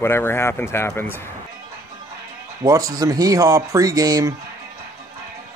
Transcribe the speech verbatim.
Whatever happens, happens. Watching some hee-haw pregame.